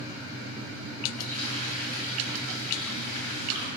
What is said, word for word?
(no speech)